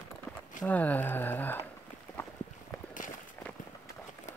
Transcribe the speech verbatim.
Ah là là là.